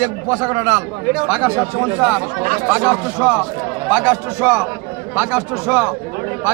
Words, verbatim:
পচা করা ডাল পাকা সাতশো পঞ্চাশ পাকা আটশোশো পাকা আটশোশো পাকা আটশোশো